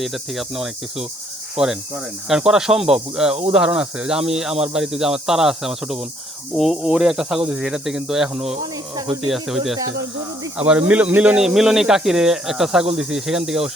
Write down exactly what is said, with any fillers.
এটা থেকে আপনি অনেক কিছু করেন কারণ করা সম্ভব। উদাহরণ আছে যে আমি আমার বাড়িতে যে আমার তারা আছে আমার ছোট বোন, ও ওরে একটা ছাগল দিয়েছে, এটাতে কিন্তু এখনো হইতে আছে হইতে আছে। আবার মিলনী মিলনী কাকিরে একটা ছাগল দিছি, সেখান থেকে